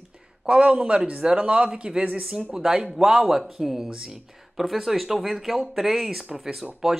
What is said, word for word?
Qual é o número de zero a nove que vezes cinco dá igual a quinze? Professor, estou vendo que é o três, professor. Pode